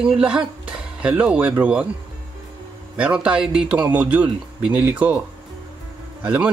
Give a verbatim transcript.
Yung lahat, hello everyone. Meron tayo ditong module, binili ko. Alam mo,